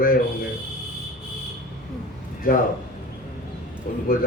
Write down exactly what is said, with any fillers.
होंगे, जाओ उनको